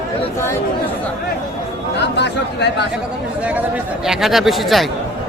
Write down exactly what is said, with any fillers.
এক হাজার বেশি চাই।